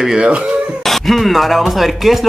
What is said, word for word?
video. Ahora vamos a ver qué es lo